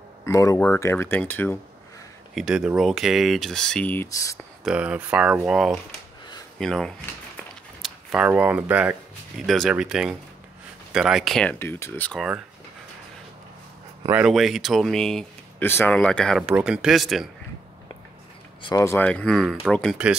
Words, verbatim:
motor work, everything too. He did the roll cage, the seats, the firewall, you know, firewall in the back. He does everything that I can't do to this car. Right away he told me it sounded like I had a broken piston. So I was like, hmm, broken piston.